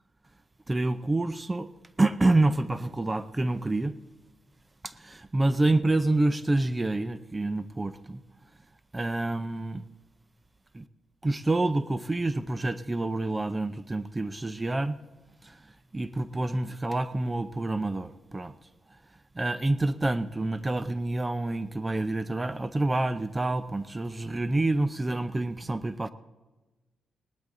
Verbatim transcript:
Tirei o curso, não fui para a faculdade porque eu não queria, mas a empresa onde eu estagiei, aqui no Porto, um, gostou do que eu fiz, do projeto que elaborei lá durante o tempo que estive a estagiar e propôs-me ficar lá como programador. Pronto. Uh, entretanto, naquela reunião em que vai a diretora ao trabalho e tal, pronto, eles reuniram-se, fizeram um bocadinho de pressão para ir para